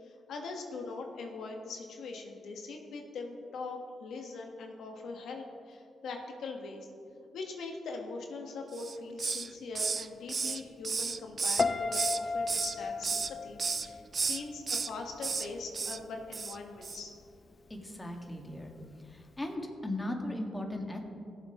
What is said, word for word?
Others do not avoid the situation. They sit with them, talk, listen, and offer help practical ways, which makes the emotional support feel sincere and deeply human compared to the often distant sympathy scenes a faster paced urban environments. Exactly, dear. And another important